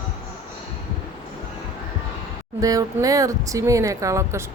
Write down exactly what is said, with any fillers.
ദേവുട്ടിന് ഇറച്ചി മീനേക്കാളൊക്കെ ഇഷ്ടം.